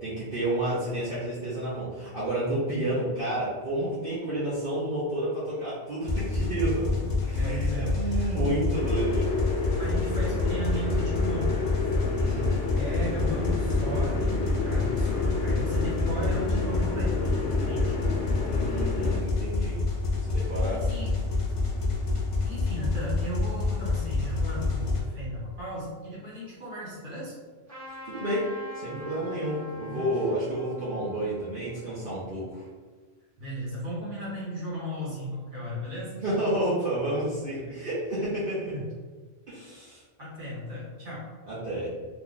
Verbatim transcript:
Tem que ter uma, você tem a certa destreza na mão. Agora no piano, cara, como que tem coordenação motora pra tocar tudo aquilo? É muito doido. A gente faz um treinamento tipo, é, vamos só, aí você decora o tipo de coisa. Entendi. Você decora? Sim. Enfim, Natan, eu vou dar uma pausa e depois a gente conversa, beleza? Tudo bem, sem problema nenhum. Eu vou, acho que eu vou tomar um banho também, descansar um pouco. Beleza, vamos combinar pra gente jogar uma LOLzinha qualquer hora, beleza? Opa, vamos sim. Até, Natan. Tchau. Até.